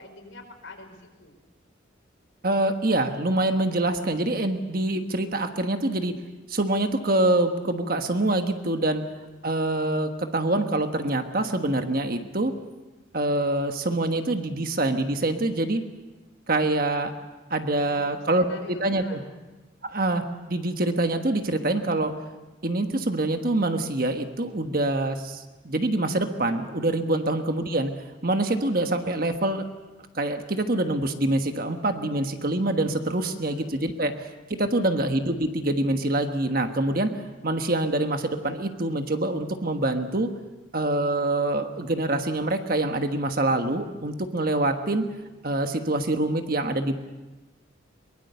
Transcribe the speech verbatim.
Ending-nya apakah ada di situ? Eee, iya, lumayan menjelaskan. Jadi en di cerita akhirnya tuh jadi semuanya tuh ke kebuka semua gitu dan, eee, ketahuan kalau ternyata sebenarnya itu, eee, semuanya itu didesain. Didesain tuh jadi kayak ada kalau Cerita di ceritanya tuh mana? heeh, di di ceritanya tuh diceritain kalau ini tuh sebenarnya tuh manusia itu udah s jadi di masa depan, udah ribuan tahun kemudian, manusia tuh udah sampai level kayak kita tuh udah nembus dimensi keempat, dimensi kelima, dan seterusnya gitu. Jadi kayak kita tuh udah nggak hidup di tiga dimensi lagi. Nah, kemudian manusia yang dari masa depan itu mencoba untuk membantu, eee, generasinya mereka yang ada di masa lalu untuk ngelewatin, eee, situasi rumit yang ada di